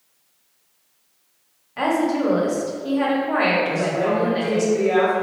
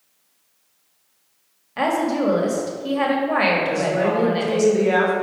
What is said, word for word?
As a duelist, he had acquired quite prominent.